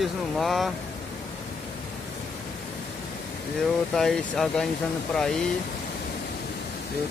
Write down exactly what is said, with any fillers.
Rumah eu estáis organizando para ir.